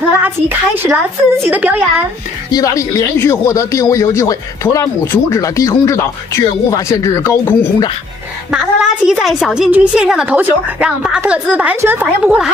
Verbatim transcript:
特拉奇开始了自己的表演。意大利连续获得定位球机会，图拉姆阻止了低空之岛，却无法限制高空轰炸。马特拉奇在小禁区线上的头球，让巴特兹完全反应不过来。